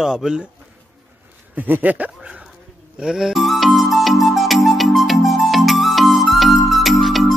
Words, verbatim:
Abel.